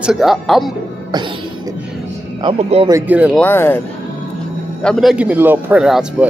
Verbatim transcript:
took, I, I'm, I'm gonna go over and get in line. I mean, they give me the little printouts, but